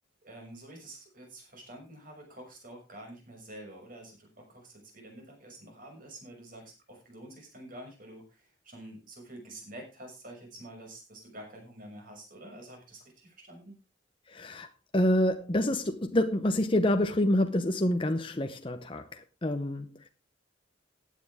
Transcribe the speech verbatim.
Ähm, so wie ich das jetzt verstanden habe, kochst du auch gar nicht mehr selber, oder? Also, du kochst jetzt weder Mittagessen noch Abendessen, weil du sagst, oft lohnt sich's dann gar nicht, weil du schon so viel gesnackt hast, sage ich jetzt mal, dass dass du gar keinen Hunger mehr hast, oder? Also, habe ich das richtig verstanden? Äh, das ist d was ich dir da beschrieben habe, das ist so 'n ganz schlechter Tag. Ähm